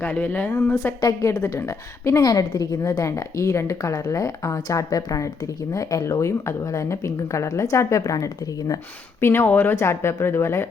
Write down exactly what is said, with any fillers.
കാലുവെല്ലാം ഒന്ന് സെറ്റാക്കി എടുത്തിട്ടുണ്ട്. പിന്നെ ഞാൻ എടുത്തിരിക്കുന്നത് വേണ്ട ഈ രണ്ട് കളറിലെ ചാർട്ട് പേപ്പറാണ് എടുത്തിരിക്കുന്നത്. യെല്ലോയും അതുപോലെ തന്നെ പിങ്കും കളറിലെ ചാർട്ട് പേപ്പറാണ് എടുത്തിരിക്കുന്നത്. പിന്നെ ഓരോ ചാർട്ട് പേപ്പർ ഇതുപോലെ